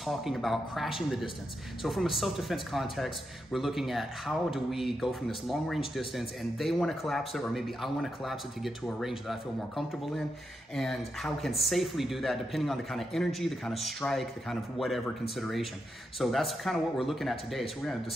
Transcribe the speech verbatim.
talking about crashing the distance. So from a self-defense context, we're looking at how do we go from this long range distance and they want to collapse it, or maybe I want to collapse it to get to a range that I feel more comfortable in, and how can safely do that depending on the kind of energy, the kind of strike, the kind of whatever consideration. So that's kind of what we're looking at today. So we're going to